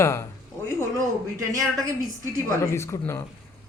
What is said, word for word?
ওই হলো ব্রিটানিয়ার, ওটাকে বিস্কিটই বলে। বিস্কুট না,